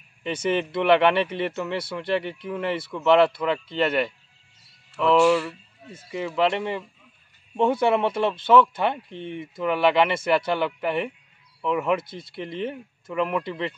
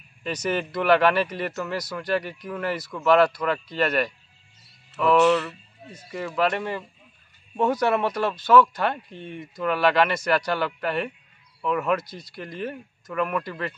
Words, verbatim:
ऐसे एक दो लगाने के लिए, तो मैं सोचा कि क्यों ना इसको बड़ा थोड़ा किया जाए। और इसके बारे में बहुत सारा मतलब शौक़ था कि थोड़ा लगाने से अच्छा लगता है और हर चीज़ के लिए थोड़ा मोटिवेट